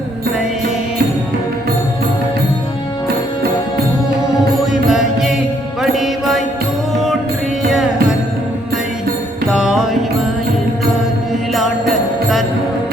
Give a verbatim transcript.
தூய்மையே வடிவாய் தோன்றிய அன்னை தாய்மையின் அகிலாண்ட தன்